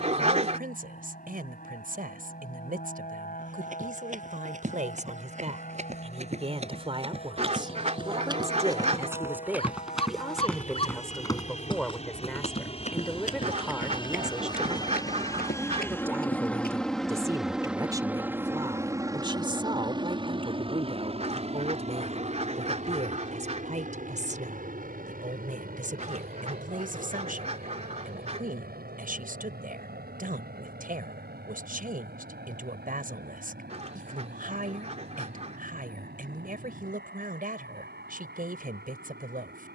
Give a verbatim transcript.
How the princess and the princess in the midst of them could easily find place on his back, and he began to fly upwards. When Prince did as he was bid, he also had been to Helstonleigh before with his master, and delivered the card and message to her. The queen looked out of her window to see what direction they would fly, when she saw right under the window an old man with a beard as white as snow. The old man disappeared in a blaze of sunshine, and the queen, as she stood there, dumb with terror, was changed into a basilisk. He flew higher and higher, and whenever he looked round at her, she gave him bits of the loaf.